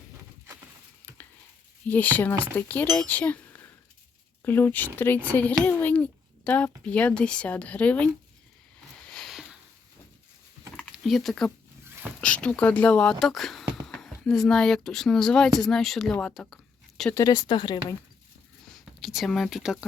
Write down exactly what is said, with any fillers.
Є ще в нас такі речі. Ключ тридцять гривень та п'ятдесят гривень. Є така штука для латок. Не знаю, як точно називається, знаю, що для латок. чотириста гривень. Кіця в мене тут така